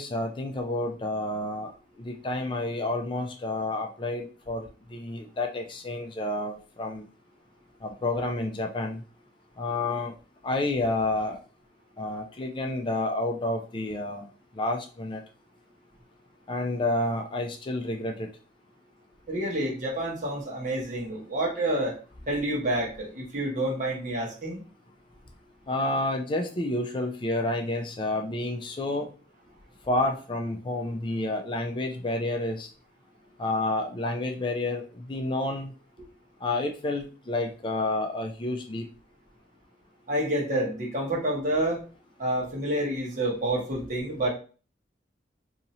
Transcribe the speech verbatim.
Uh, think about uh, the time I almost uh, applied for the that exchange uh, from a program in Japan. Uh, I uh, uh, clicked uh, out of the uh, last minute, and uh, I still regret it. Really, Japan sounds amazing. What uh, held you back, if you don't mind me asking? Uh, just the usual fear, I guess. Uh, being so far from home, the uh, language barrier is uh, language barrier. The known, uh, it felt like uh, a huge leap. I get that the comfort of the uh, familiar is a powerful thing, but